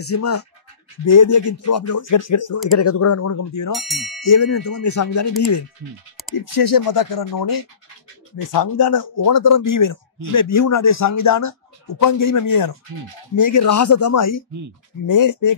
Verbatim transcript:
කිසිම ભેදයකින් තොරව අපිට එකට එකට එකතු කරගන්න ඕනකම තියෙනවා. ඒ වෙනුවෙන් තමයි මේ සංවිධානය බිහි වෙන්නේ. විශේෂයෙන් මතක් කරන්න ඕනේ මේ සංවිධාන ඕනතරම් බිහි වෙනවා. මේ බිහි වුණාට ඒ සංවිධාන උපන් ගෙයිම මිය යනවා. මේකේ රහස තමයි මේ